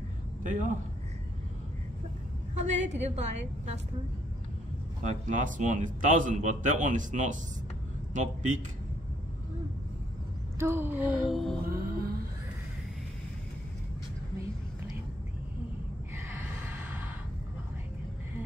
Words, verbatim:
They are. How many did you buy last time? Like last one is thousand, but that one is not not big. Oh.